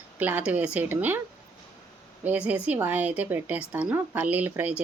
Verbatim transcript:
Cloth వేసేయటమే. వేసేసి వాయి అయితే పెట్టేస్తాను. పల్లీలు ఫ్రై